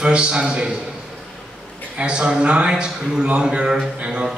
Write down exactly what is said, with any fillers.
First Sunday. As our night grew longer and our